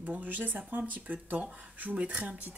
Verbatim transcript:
Bon, je sais, ça prend un petit peu de temps. Je vous mettrai un petit